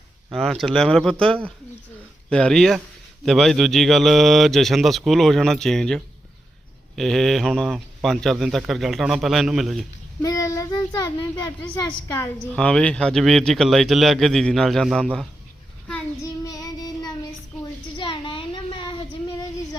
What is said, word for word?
ਹਾਂ ਚੱਲਿਆ ਮੇਰਾ ਪੁੱਤ ਤਿਆਰੀ ਆ। ਤੇ ਬਾਈ ਦੂਜੀ ਗੱਲ, ਜਸ਼ਨ ਦਾ ਸਕੂਲ ਹੋ ਜਾਣਾ ਚੇਂਜ। ਇਹ ਹੁਣ ਪੰਜ ਚਾਰ ਦਿਨ ਤੱਕ ਰਿਜ਼ਲਟ ਆਉਣਾ। ਪਹਿਲਾਂ ਇਹਨੂੰ ਮਿਲੋ ਜੀ। ਮੇਰੇ ਵੱਲੋਂ ਤਾਂ ਸਾਰਿਆਂ ਪਿਆਰ ਭਰੀ ਸਤਿ ਸ਼੍ਰੀ ਅਕਾਲ ਜੀ। ਹਾਂ ਬਈ ਅੱਜ ਵੀਰ ਜੀ ਇਕੱਲਾ ਹੀ ਚੱਲਿਆ, ਅੱਗੇ ਦੀਦੀ ਨਾਲ ਜਾਂਦਾ ਹੁੰਦਾ। ਹਾਂਜੀ, ਮੇਰੇ ਨਵੇਂ ਸਕੂਲ 'ਚ ਜਾਣਾ ਹੈ ਨਾ। ਮੈਂ ਹਜੇ ਮੇਰਾ